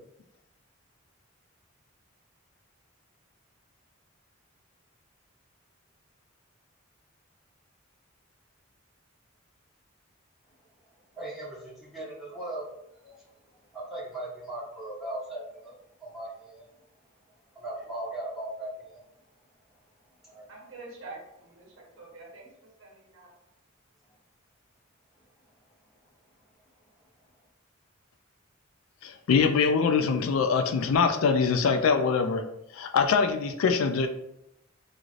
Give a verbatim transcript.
Hey, Empress, did you get it as well? I think it might be my clubhouse acting up on my end. I'm about to log out, log back in. Right. I'm gonna check. I'm gonna check, Sylvia. Thanks for sending that. But yeah, but yeah, we're gonna do some uh, some Tanakh studies and stuff like that, whatever. I try to get these Christians to